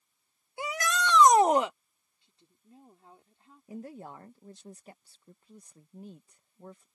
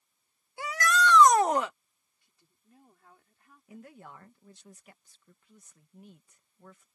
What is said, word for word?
No! He didn't know how it had happened. In the yard, which was kept scrupulously neat, were